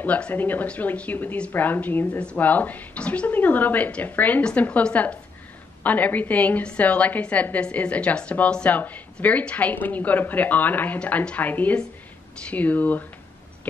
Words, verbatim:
looks. I think it looks really cute with these brown jeans as well, just for something a little bit different. Just some close-ups on everything. So like I said, this is adjustable, so it's very tight when you go to put it on. I had to untie these to